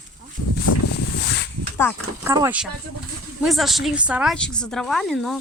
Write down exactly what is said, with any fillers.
Так, короче, мы зашли в сарайчик за дровами, но